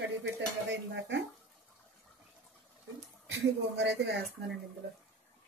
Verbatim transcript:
కడిగి పెట్టాను కదా ఇందాక, గోంగూర అయితే వేస్తున్నానండి ఇందులో.